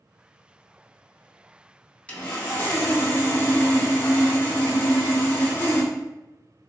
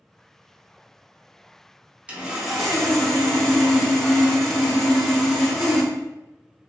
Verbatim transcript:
(no speech)